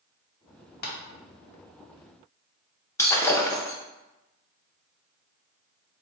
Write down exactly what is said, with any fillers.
(no speech)